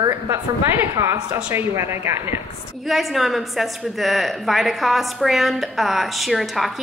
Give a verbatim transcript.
But from Vitacost, I'll show you what I got next. You guys know I'm obsessed with the Vitacost brand, uh, Shirataki.